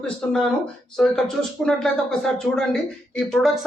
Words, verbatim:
చూపిస్తున్నాను. సో ఇక్కడ చూసుకున్నట్లయితే ఒకసారి చూడండి ఈ ప్రొడక్ట్స్